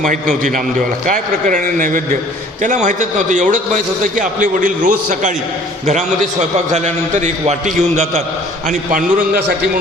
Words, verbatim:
माहीत नव्हती नामदेवाला काय प्रकरण आहे नैवेद्य त्याला माहीतच नव्हतं. एवढंच माहीत होतं की आपले वडील रोज सकाळी घरामध्ये स्वयंपाक झाल्यानंतर एक वाटी घेऊन जातात आणि पांडुरंगासाठी म्हणून